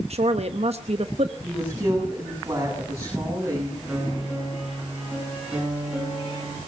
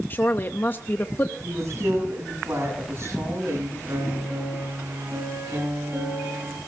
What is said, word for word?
Surely it must be the foot. He was killed in the flat of a small lady.